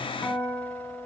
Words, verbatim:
(no speech)